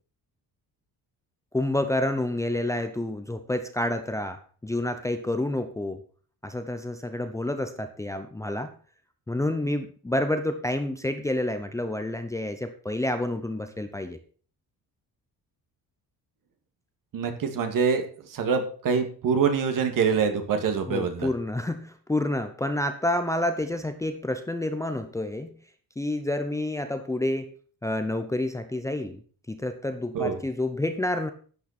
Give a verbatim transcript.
कुंभकर्ण होऊन गेलेला आहे तू, झोपेच काढत राहा, जीवनात काही करू नको. असं-तसं सगळं बोलत असतात ते आ मला. म्हणून मी बरोबर तो टाईम सेट केलेला आहे. म्हटलं वडिलांच्या यायच्या पहिले आपण उठून बसलेलं पाहिजे. नक्कीच, म्हणजे सगळं काही पूर्वनियोजन केलेलं आहे दुपारच्या हो, झोपेबद्दल. पूर्ण, पूर्ण. पण आता मला त्याच्यासाठी एक प्रश्न निर्माण होतोय, की जर मी आता पुढे अ, नोकरीसाठी जाईल, तिथं तर दुपारची हो. झोप भेटणार नाही.